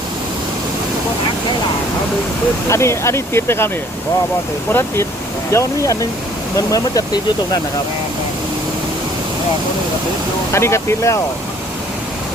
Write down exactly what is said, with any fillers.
อันนี้อันนี้ติดไปครับนี่บ่บ่ติดบ่ทันติดเดี๋ยวนี้อันนึงเหมือนเหมือนมันจะติดอยู่ตรงนั้นนะครับอันนี้ก็ติดแล้ว